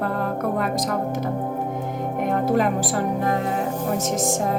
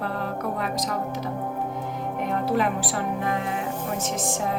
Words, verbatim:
kaua aega saavutada. Ja tulemus on, on siis